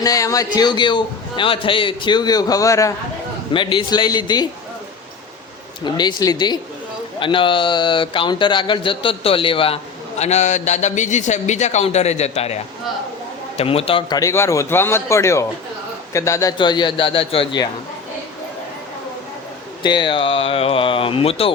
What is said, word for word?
ને એમાં થયું કેવું એમાં થઈ થયું કેવું ખબર હે મેં ડીશ લઈ લીધી ડીશ લીધી અને કાઉન્ટર આગળ જતો જ તો લેવા અને દાદા બીજી સાહેબ બીજા કાઉન્ટરે જતા રહ્યા તો હું તો ઘડીક વાર હોતવામાં જ પડ્યો કે દાદા ચોજ્યા દાદા ચોજ્યા તે હું તો